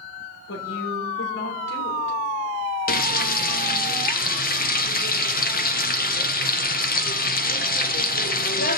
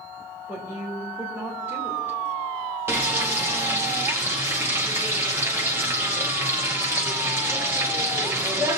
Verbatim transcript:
but you would not do it.